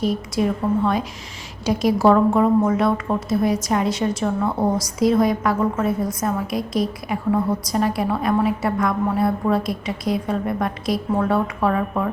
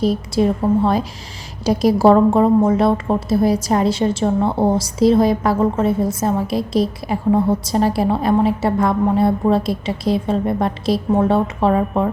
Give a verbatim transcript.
Cake যেরকম হয় এটাকে গরম গরম মোল্ড আউট করতে হয়েছে আরিশের জন্য। ও স্থির হয়ে পাগল করে ফেলছে আমাকে, কেক এখনও হচ্ছে না কেন, এমন একটা ভাব মনে হয় পুরো কেকটা খেয়ে ফেলবে। বাট কেক মোল্ড আউট করার পর